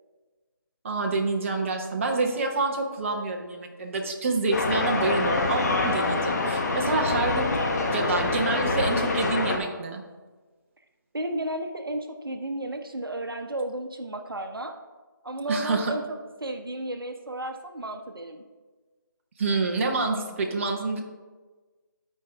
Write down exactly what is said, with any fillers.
A, deneyeceğim gerçekten. Ben zeytinyağı falan çok kullanmıyorum yemeklerimde. Açıkçası zeytinyağına bayılmıyorum ama deneyeceğim. Mesela her gün ya da genellikle en çok yediğin yemek ne? Benim genellikle en çok yediğim yemek şimdi öğrenci olduğum için makarna. Ama normalde en çok sevdiğim yemeği sorarsan mantı derim. Hımm, ne mantısı peki? Mantının bir